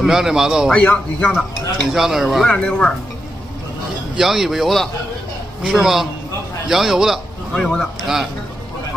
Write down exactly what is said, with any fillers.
怎么样？这麻豆腐还行，挺香的，挺香的是吧？有点那个味儿。羊尾巴油的，是吗？羊油的，羊油的，哎。